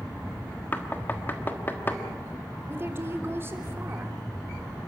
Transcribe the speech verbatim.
Whither do you go so far?